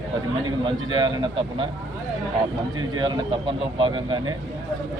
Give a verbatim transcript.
పది మందికి మంచి చేయాలనే తపన ఆ మంచి చేయాలనే తపనలో భాగంగానే